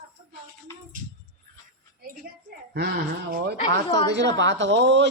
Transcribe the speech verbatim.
হ্যাঁ হ্যাঁ ওই পাতা দেখি না পাতা ওই